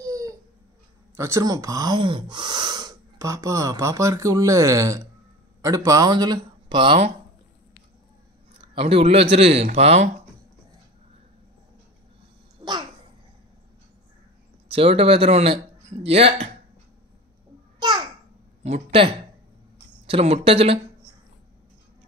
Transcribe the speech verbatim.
வச்சிருமா பாவம். பாப்பா பாப்பா இருக்கு உள்ள. அப்படி பாவம் சொல்லு. பாவம் அப்படி உள்ள வச்சிரு. பாவம் செவிட்ட பேத்துற ஒன்று. ஏ முட்டை சொல்லு. முட்டை சொல்லு.